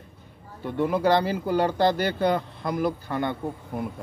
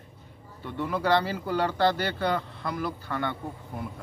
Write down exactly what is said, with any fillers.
तो दोनों ग्रामीण को लड़ता देख हम लोग थाना को फोन कर